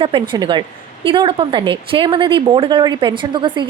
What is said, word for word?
പെൻഷനുകൾ. ഇതോടൊപ്പം തന്നെ ക്ഷേമനിധി ബോർഡുകൾ വഴി പെൻഷൻ തുക സ്വീകരിക്കുന്ന